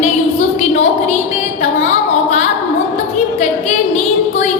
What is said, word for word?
यूसुफ की नौकरी में तमाम औकात मुंतखब करके नींद को